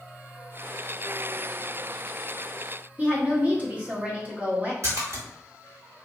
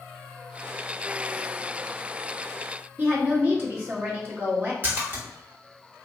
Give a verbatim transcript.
He had no need to be so ready to go away.